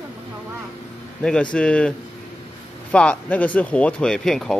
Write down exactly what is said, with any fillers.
什么口味？那个是发，那个是火腿片口。